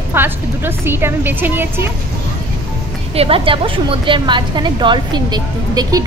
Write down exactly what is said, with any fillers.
First দুটো seat আমি বেছে নিয়েছি। এবার যাব সমুদ্রের মাঝখানে ডলফিন দেখতে। দেখি